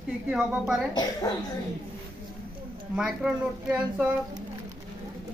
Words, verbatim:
কি কি হ'ব পাৰে মাইক্ৰোনিউট্ৰিয়েন্টছ